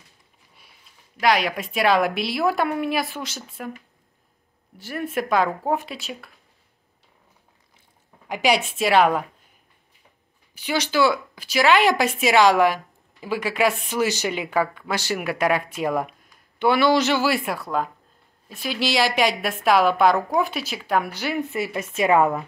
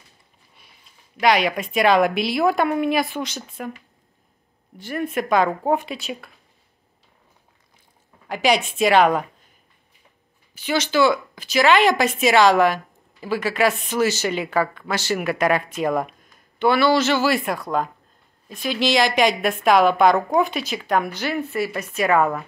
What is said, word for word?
Да, я постирала белье, там у меня сушится. Джинсы, пару кофточек. Опять стирала. Все, что вчера я постирала, вы как раз слышали, как машинка тарахтела, то оно уже высохло. И сегодня я опять достала пару кофточек, там джинсы и постирала.